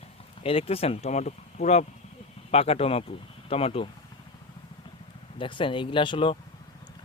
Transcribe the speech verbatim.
এই দেখতেছেন টমেটো পুরো পাকা টমেটো টমেটো দেখছেন, এইগুলা আসলে